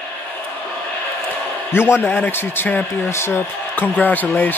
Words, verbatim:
You won the N X T Championship. Congratulations.